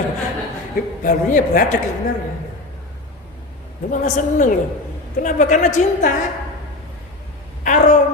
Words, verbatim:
Balunya badak sebenarnya. Lu malah seneng loh. Kenapa? Karena cinta. Aroma